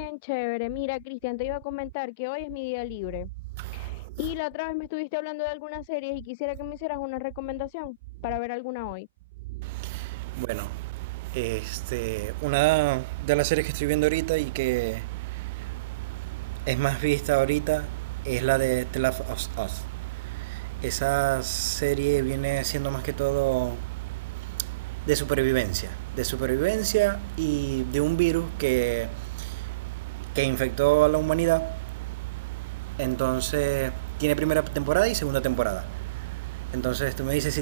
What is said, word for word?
Bien chévere. Mira, Cristian, te iba a comentar que hoy es mi día libre. Y la otra vez me estuviste hablando de algunas series y quisiera que me hicieras una recomendación para ver alguna hoy. Bueno, este, una de las series que estoy viendo ahorita y que es más vista ahorita es la de The Last of Us. Esa serie viene siendo más que todo de supervivencia, de supervivencia y de un virus que, que infectó a la humanidad. Entonces tiene primera temporada y segunda temporada. Entonces tú me dices si